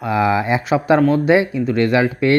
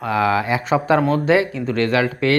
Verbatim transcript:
এক সপ্তাহের মধ্যে কিন্তু রেজাল্ট পেয়ে